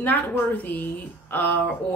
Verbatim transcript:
not worthy uh, or